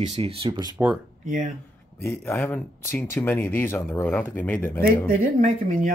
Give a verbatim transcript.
D C Super Sport. Yeah. I haven't seen too many of these on the road. I don't think they made that many they, of them. They didn't make them in